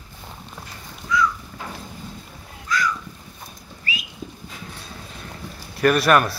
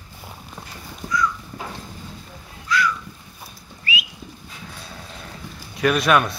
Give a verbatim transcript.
Kelishamiz.